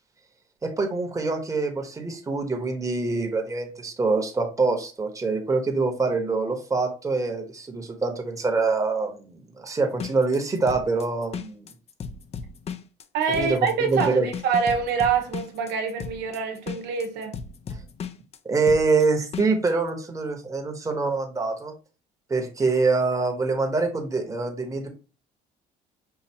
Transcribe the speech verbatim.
E poi comunque io ho anche borse di studio, quindi praticamente sto sto a posto, cioè quello che devo fare l'ho l'ho fatto e adesso devo soltanto pensare a mhmm, sì a continuare l'università, però, mhmm quindi Hai mai devo pensato di prendere fare un Erasmus magari per migliorare il tuo inglese? Ehm, sì, però non sono rius ehm, non sono andato perché, uhm, volevo andare con de uhm, dei miei d